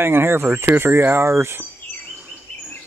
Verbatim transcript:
Hanging here for two or three hours.